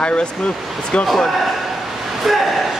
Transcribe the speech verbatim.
High risk move. It's going for it.